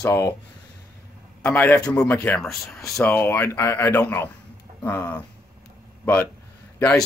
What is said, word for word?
So I might have to move my cameras. So I, I, I don't know. Uh, but guys,